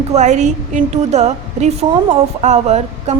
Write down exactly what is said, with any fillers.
inquiry into the reform of our